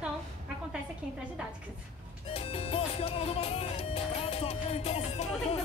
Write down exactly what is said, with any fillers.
Então, acontece aqui entre as didáticas.